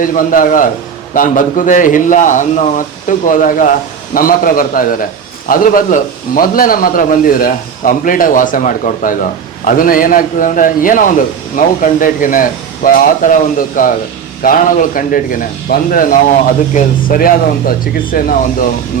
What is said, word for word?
Stage ಬಂದಾಗ ನಾನು ಬದುಕೋದೇ ಇಲ್ಲ ಅನ್ನೋ ಮಟ್ಟಕ್ಕೆ ಹೋದಾಗ ನಮ್ಮ ಹತ್ರ ಬರ್ತಾ ಇದ್ದಾರೆ. ಅದ್ರ ಬದಲು ಮೊದಲೇ ನಮ್ಮ ಹತ್ರ ಬಂದಿದ್ರೆ ಕಂಪ್ಲೀಟಾಗಿ ವಾಸ ಮಾಡಿಕೊಡ್ತಾ ಇದ್ದೋ. ಅದನ್ನು ಏನಾಗ್ತದೆ ಅಂದರೆ ಏನೋ ಒಂದು ನೋವು ಕಂಡಿಟ್ಗೆ ಆ ಥರ ಒಂದು ಕಾರಣಗಳು ಕಂಡಿಟ್ಗೆ ಬಂದರೆ ನಾವು ಅದಕ್ಕೆ ಸರಿಯಾದಂಥ ಚಿಕಿತ್ಸೆನ ಒಂದು